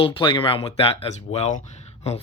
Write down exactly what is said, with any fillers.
playing around with that as well.